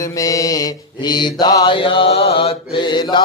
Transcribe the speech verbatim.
में हिदायत पे